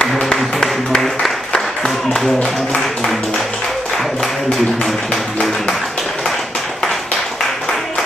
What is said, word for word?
Thank you.